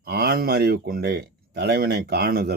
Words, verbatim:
ஆண் அறிவுக்குண்டே தலைவினை காணுதல்